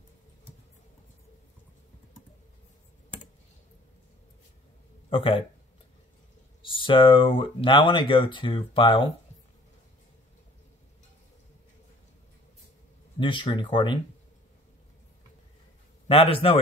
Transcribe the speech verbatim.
Okay, so now when I go to File, New Screen Recording, now there's no